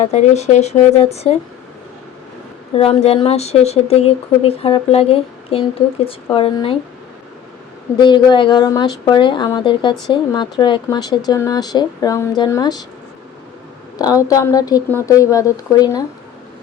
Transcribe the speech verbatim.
তাড়াতাড়ি শেষ হয়ে যাচ্ছে। রমজান মাস শেষের দিকে খুবই খারাপ লাগে, কিন্তু কিছু করার নাই। দীর্ঘ এগারো মাস পরে আমাদের কাছে মাত্র এক মাসের জন্য আসে রমজান মাস। তাও তো আমরা ঠিক মতো ইবাদত করি না।